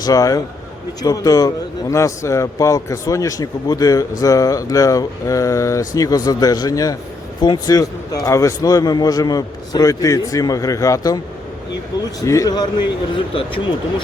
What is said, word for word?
Вважаю. Тобто у нас палка соняшнику буде для снігозадержання функцію, а весною ми можемо пройти цим агрегатом. І вийде дуже гарний результат. Чому? Тому